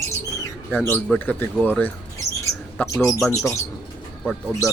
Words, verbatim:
Yan, old bird category. Tacloban to. Port over.